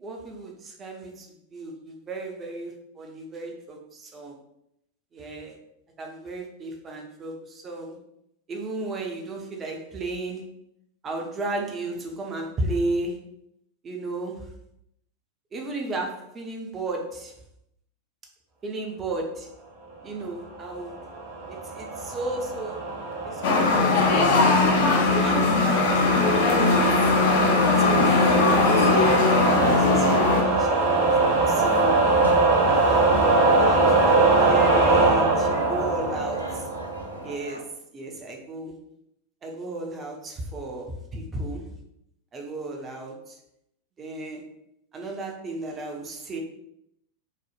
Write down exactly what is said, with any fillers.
what people describe me to be will be very, very funny, very troublesome. Yeah, like I'm very playful and troublesome. Even when you don't feel like playing, I'll drag you to come and play. You know, even if you are feeling bored, feeling bored, you know, I will. It's it's so so. It's yes, yes, I go I go all out for people. I go all out. Then another thing that I would say